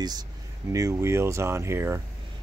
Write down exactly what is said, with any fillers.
These new wheels on here.